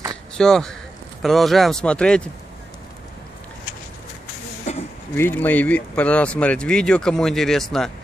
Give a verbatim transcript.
Все, продолжаем смотреть. Видимо, и продолжаем смотреть видео, кому интересно.